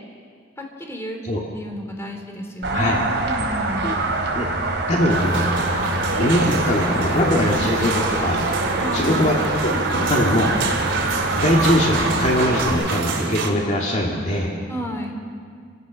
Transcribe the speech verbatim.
はっきり言うっそう。ていうのが大事ですよね。はい。うんうん。で、で、多分あの、恋愛とかがあの、名古屋の新生活とか、仕事場で特に多分もう、第一印象って会話の時点で多分受け止めてらっしゃるのではい。